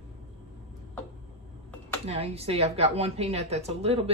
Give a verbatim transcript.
Now you see I've got one peanut that's a little bit